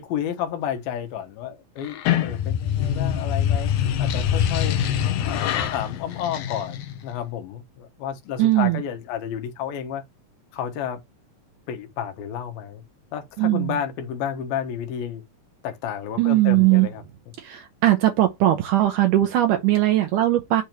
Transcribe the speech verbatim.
คุยให้เขาสบายใจก่อนว่า เฮ้ย เออ เป็นยังไงบ้าง อะไรไหม อาจจะค่อย ๆ ถามอ้อม ๆ ก่อนนะครับผม ว่า แล้วอืสุดท้ายก็ม อย่า อาจจะอยู่ที่เขาเองว่า เขาจะปริปากหรือเล่าไหม ถ้า อืถ้าคุณบ้าม นเป็นคุณบ้าน คุณบ้านมีวิธีแตกต่าง หรือว่าอืเพิ่มเติมอย่างเงี้ยไหมม ครับ? อืม อาจจะปลอบ ๆ เขาอะค่ะ ดูเศร้าแบบมีอะไรอยากเล่าหรือ เปล่า